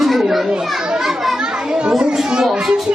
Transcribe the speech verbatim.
오, 좋아.